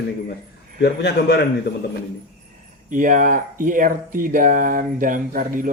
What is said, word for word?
Ini Mas. Biar punya gambaran nih teman-teman ini. Ya I R T dan damkar di